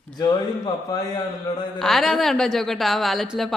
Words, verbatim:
ആരാന്ന് കണ്ടോ ചോക്കട്ടെ ആ വാലറ്റിലെ